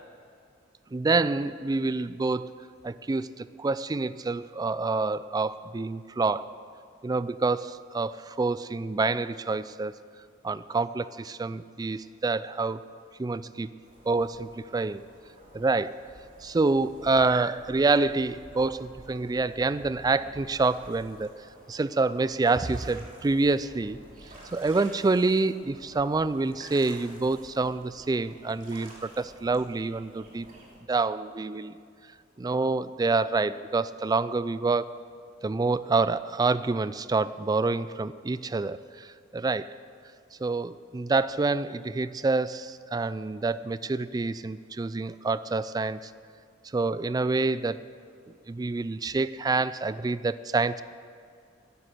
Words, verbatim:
then we will both accuse the question itself uh, uh, of being flawed, you know, because of forcing binary choices on complex system. Is that how humans keep oversimplifying, right? So uh, reality, oversimplifying reality, and then acting shocked when the results are messy, as you said previously. So eventually, if someone will say you both sound the same, and we will protest loudly, even though deep down we will know they are right, because the longer we work, the more our arguments start borrowing from each other, right? So that's when it hits us, and that maturity is in choosing arts or science. So in a way that we will shake hands, agree that science